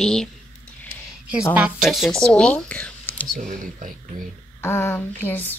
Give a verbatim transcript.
Here's oh, back to school. This week. It's a really light green. Um, here's